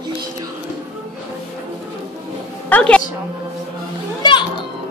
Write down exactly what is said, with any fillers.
Okay.